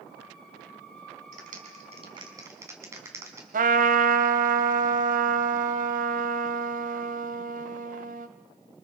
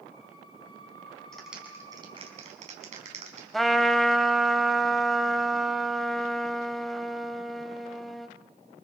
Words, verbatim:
Uh...